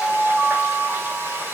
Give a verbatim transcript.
(no speech)